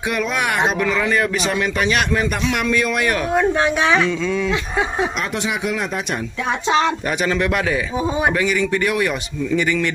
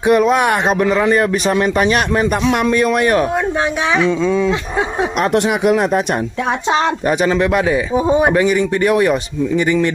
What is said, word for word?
Wah, kebenaran ya bisa mentanya, menta emam yo mayo. Heeh. Atos ngakeulna teh acan. Teh acan. Teh acan nembe bade. Abang ngiring video yo, ngiring